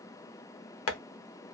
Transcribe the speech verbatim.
(no speech)